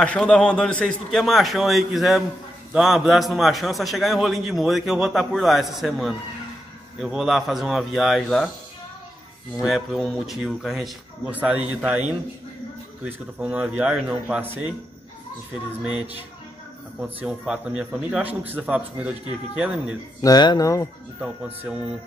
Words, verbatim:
Machão da Rondônia, vocês tudo que é machão aí, quiser dar um abraço no machão, é só chegar em Rolim de Moura que eu vou estar por lá essa semana. Eu vou lá fazer uma viagem lá. Não é por um motivo que a gente gostaria de estar indo. Por isso que eu tô falando uma viagem, não passei. Infelizmente aconteceu um fato na minha família. Eu acho que não precisa falar para os comedores de queijo o que é, né, menino? É, não. Então aconteceu um